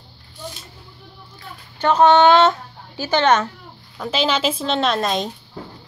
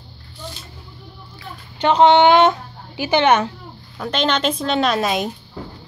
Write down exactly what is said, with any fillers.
Choco, dito lang. Antayin natin sila nanay.